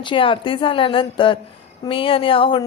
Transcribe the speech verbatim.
ची आरती झाल्यानंतर मी आणि